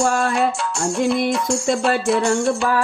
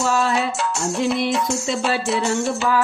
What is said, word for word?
हुआ है अंजनी सुत बजरंग बा